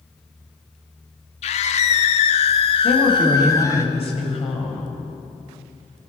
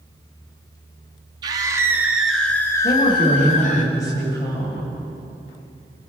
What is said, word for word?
They were very high listening home.